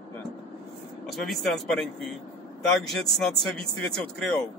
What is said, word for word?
Ne. A jsme víc transparentní, takže snad se víc ty věci odkryjou.